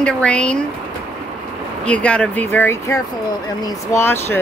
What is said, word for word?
To rain, you got to be very careful in these washes.